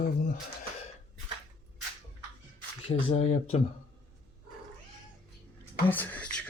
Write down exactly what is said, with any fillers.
Bunu bir kez daha yaptım. Evet, çıkar.